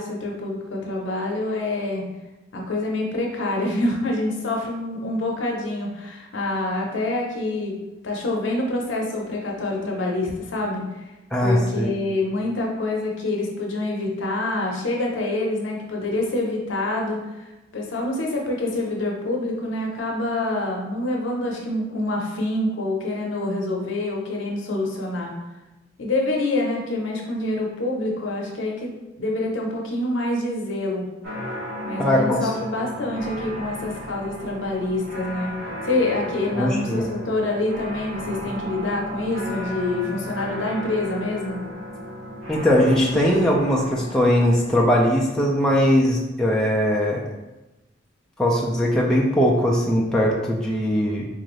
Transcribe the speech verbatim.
O setor público que eu trabalho é a coisa é meio precária, viu? A gente sofre um, um bocadinho. Ah, até que tá chovendo o processo precatório trabalhista, sabe? Ah, sei. Porque muita coisa que eles podiam evitar, chega até eles, né, que poderia ser evitado. O pessoal, não sei se é porque é servidor público, né, acaba não levando, acho que com um afinco, ou querendo resolver, ou querendo solucionar. E deveria, né, porque mexe com dinheiro público, eu acho que é aí que deveria ter um pouquinho mais de zelo. Mas a Ah, gente com sofre cer- bastante aqui com essas causas trabalhistas, né? Você, aqui no, no seu imagino. setor ali também, vocês têm que lidar com isso, de funcionário da empresa mesmo? Então, a gente tem algumas questões trabalhistas, mas é, posso dizer que é bem pouco, assim, perto de